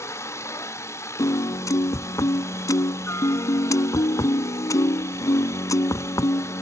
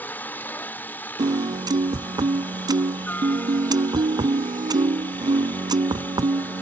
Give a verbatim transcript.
(no speech)